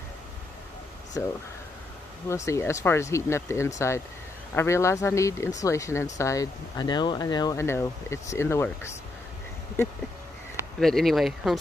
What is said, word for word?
So we'll see. As far as heating up the inside, I realize I need insulation inside. I know, I know, I know. It's in the works. But anyway, home